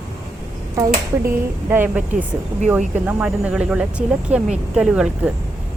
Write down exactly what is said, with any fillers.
type D diabetes ഉപയോഗിക്കുന്ന മരുന്നുകളിലുള്ള ചില കെമിക്കലുകൾക്ക്